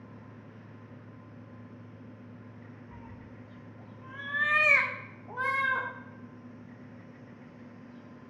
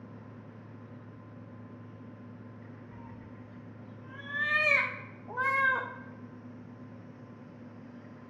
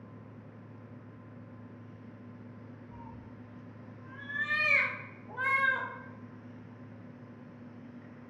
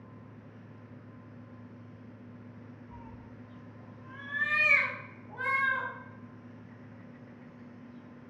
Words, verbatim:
(no speech)